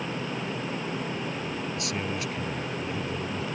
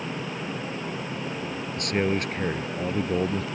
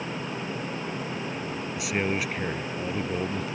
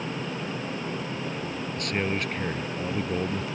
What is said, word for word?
See how these carry all the gold with